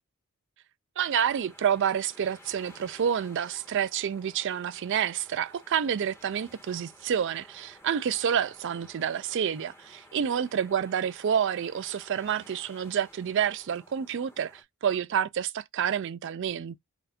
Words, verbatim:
Magari prova respirazione profonda, stretching vicino a una finestra o cambia direttamente posizione, anche solo alzandoti dalla sedia. Inoltre, guardare fuori o soffermarti su un oggetto diverso dal computer può aiutarti a staccare mentalmente.